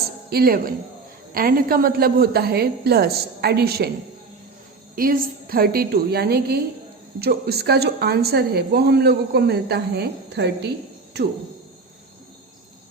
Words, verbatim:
Eleven. And का मतलब होता है plus, addition. Is thirty two, यानी कि जो उसका जो आंसर है वो हम लोगों को मिलता है थर्टी टू।